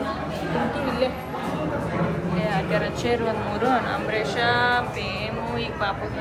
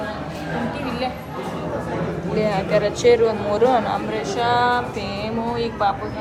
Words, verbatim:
Unti antara Cheru, Murun, Amresha, Pemu, Ik Bapu.